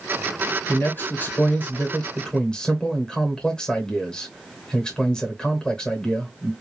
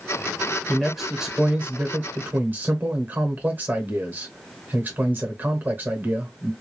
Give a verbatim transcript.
He next explains the difference between simple and complex ideas, and explains that a complex idea